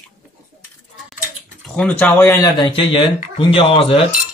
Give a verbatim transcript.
Tuxumni chalib olganlardan keyin bunga hozir